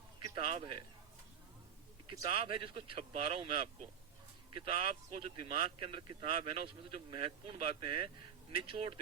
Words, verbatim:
किताब है, किताब है जिसको छपा रहा हूं मैं आपको। किताब को जो दिमाग के अंदर किताब है ना, उसमें से जो महत्वपूर्ण बातें हैं निचोड़